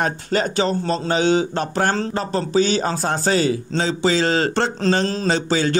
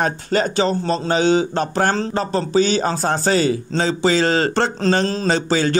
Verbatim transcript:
អាចធ្លាក់ចុះមកនៅដប់ប្រាំ ដប់ប្រាំពីរអង្សាសេនៅពេលព្រឹកនិងនៅពេលយប់